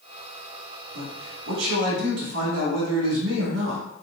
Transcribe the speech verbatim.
But what shall I do to find out whether it is me or not?